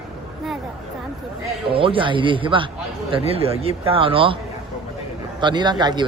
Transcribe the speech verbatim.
น่าจะสามสิบโอ้ใหญ่ดิใช่ป่ะแต่นี่เหลือยี่สิบเก้าเนาะตอนนี้ร่างกายกี่